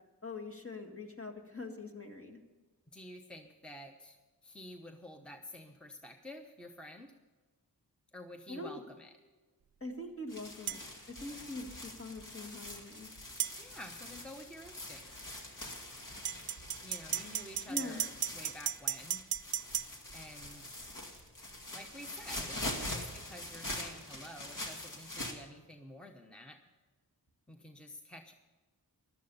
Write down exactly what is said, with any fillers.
oh, you shouldn't reach out because he's married. Do you think that he would hold that same perspective, your friend? Or would he no, welcome it? I think he'd welcome it. I think he'd, he's on the same time. Yeah, so then go with your instinct. You know, you knew each other yeah. way back when. And like we said, just because you're saying hello, it doesn't need to be anything more than that. You can just catch